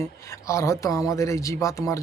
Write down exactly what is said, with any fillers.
আর হয়তো আমাদের এই জীবাত্মার